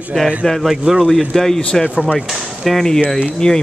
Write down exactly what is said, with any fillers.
That, that like literally a day you said from like, Danny, uh, you ain't